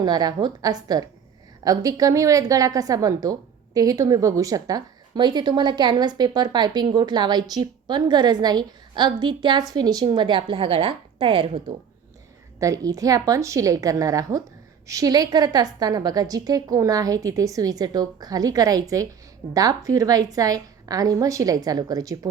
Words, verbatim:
होणार आहोत अस्तर. अगदी कमी वेळेत गळा कसा बनतो तेही तुम्ही बघू शकता. मग इथे तुम्हाला कॅनव्हास पेपर पायपिंग गोट लावायची पण गरज नाही. अगदी त्याच फिनिशिंगमध्ये आपला हा गळा तयार होतो. तर इथे आपण शिलाई करणार आहोत. शिलाई करत असताना बघा जिथे कोना आहे तिथे सुईचं टोक खाली करायचे, दाब फिरवायचा आहे आणि मग शिलाई चालू करायची.